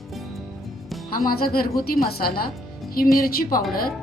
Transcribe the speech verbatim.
हा माझा घरगुती मसाला, ही मिरची पावडर,